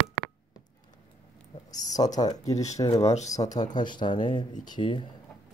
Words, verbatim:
SATA girişleri var. SATA kaç tane? iki